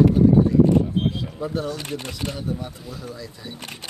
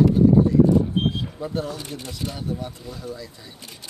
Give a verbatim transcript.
بدك عليه بدنا أوجدنا سلاح هذا ما تقول هذا أي تهي